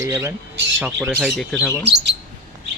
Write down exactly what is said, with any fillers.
পেয়ে যাবেন। শখ করে খাই, দেখতে থাকুন।